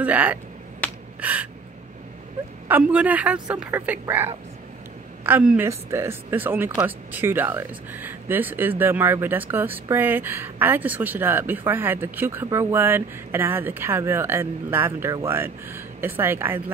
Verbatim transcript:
that I'm gonna have some perfect brows. I missed this. This only cost two dollars. This is the Mario Badescu spray. I like to switch it up. Before I had the cucumber one and I had the caramel and lavender one. It's like I